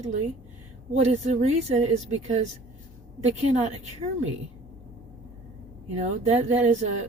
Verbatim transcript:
What is the reason is because they cannot cure me. You know, that that is a